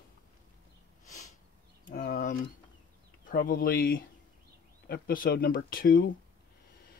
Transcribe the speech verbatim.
Um, probably episode number two.